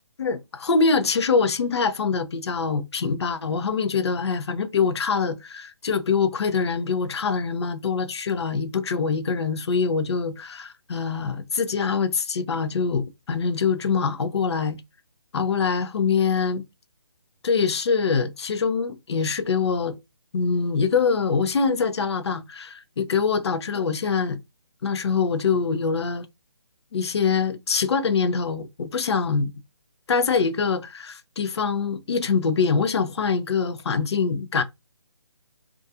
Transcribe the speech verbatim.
是，后面其实我心态放的比较平吧，我后面觉得，哎，反正比我差的，就是比我亏的人，比我差的人嘛，多了去了，也不止我一个人，所以我就，呃，自己安慰自己吧，就反正就这么熬过来，熬过来，后面，这也是其中也是给我，嗯，一个，我现在在加拿大，也给我导致了我现在那时候我就有了一些奇怪的念头，我不想待在一个地方一成不变，我想换一个环境感。